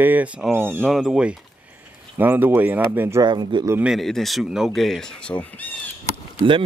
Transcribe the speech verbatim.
gas on none of the way. None of the way. And I've been driving a good little minute. It didn't shoot no gas. So let me